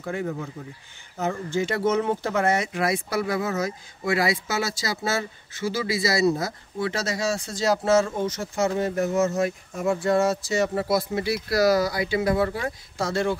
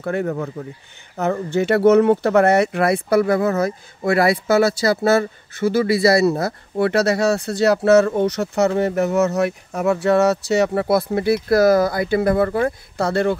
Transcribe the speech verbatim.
করেই ব্যবহার করি। আর যেটা গোলমুক্তা বা রাইস পাল ব্যবহার হয়, ওই রাইস পাল হচ্ছে আপনার শুধু ডিজাইন না, ওইটা দেখা যাচ্ছে যে আপনার ঔষধ ফার্মে ব্যবহার হয়, আবার যারা হচ্ছে আপনার কসমেটিক আইটেম ব্যবহার করে তাদের